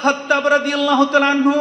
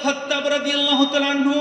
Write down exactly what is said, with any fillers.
খাত্তাব রাদিয়াল্লাহু তাআলা আনহু